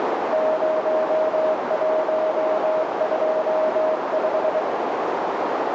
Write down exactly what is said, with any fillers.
(no speech)